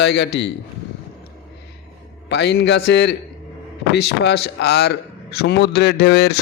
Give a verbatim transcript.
জায়গাটি পাইন গাছের ফিসফাস আর সমুদ্রের ঢেউয়ের